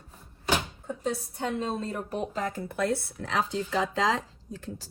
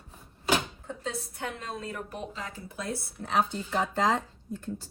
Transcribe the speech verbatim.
Put this ten millimeter bolt back in place, and after you've got that, you can